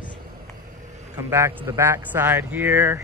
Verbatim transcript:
Come back to the back side here.